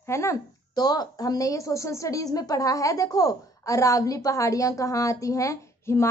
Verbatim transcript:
है ना। तो हमने ये सोशल स्टडीज में पढ़ा है, देखो अरावली पहाड़ियाँ कहाँ आती हैं, हिमालय